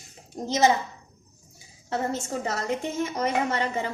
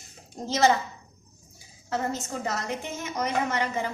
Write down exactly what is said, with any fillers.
ये वाला। अब हम इसको डाल देते हैं, ऑयल हमारा गर्म